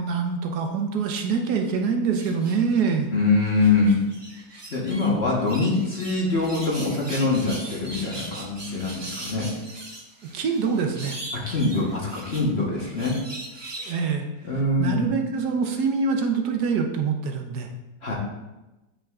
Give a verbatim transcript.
なんとか本当はしなきゃいけないんですけどね。うーん。じゃあ今は土日両方ともお酒飲んじゃってるみたいな感じなんですかね。金土ですね。あ、金土、あ、そっか、金土ですね。ええー、なるべくその睡眠はちゃんと取りたいよって思ってるんで。はい。